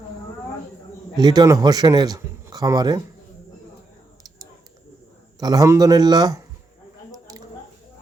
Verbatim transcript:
লিটন হোসেনের খামারে। আলহামদুলিল্লাহ